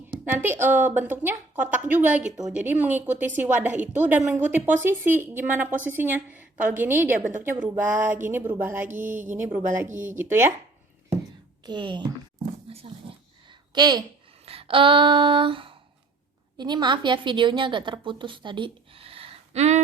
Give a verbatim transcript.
nanti e, bentuknya kotak juga gitu. Jadi mengikuti si wadah itu dan mengikuti posisi, gimana posisinya. Kalau gini dia bentuknya berubah, gini berubah lagi, gini berubah lagi gitu ya. Oke, masalahnya. Oke, uh, ini maaf ya videonya agak terputus tadi. Hmm,